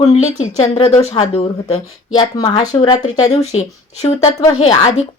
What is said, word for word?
कुंडलीतील चंद्रदोष हा दूर होतो. यात महाशिवरात्रीच्या दिवशी शिवतत्व हे अधिक